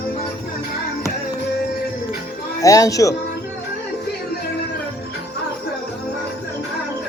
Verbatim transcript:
Anshu